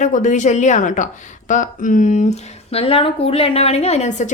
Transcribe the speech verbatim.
കൊതുക് ശല്യമാണ് കേട്ടോ. അപ്പോൾ നല്ലോണം കൂടുതൽ എണ്ണ വേണമെങ്കിൽ അതിനനുസരിച്ച്